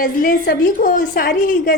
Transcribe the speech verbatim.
गजलें सभी को सारी ही